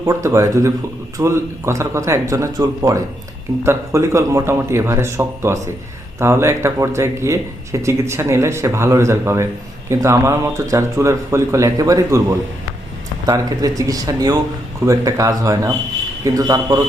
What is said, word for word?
পড়তে পারে। যদি চুল কথার কথা একজনের চুল পড়ে কিন্তু তার ফলিকল মোটামুটি এভারেজ শক্ত আছে, তাহলে একটা পর্যায়ে গিয়ে সে চিকিৎসা নিলে সে ভালো রেজাল্ট পাবে। কিন্তু আমার মতো যার চুলের ফলিকল একেবারেই দুর্বল, তার ক্ষেত্রে চিকিৎসা নিয়েও খুব একটা কাজ হয় না। কিন্তু তারপরও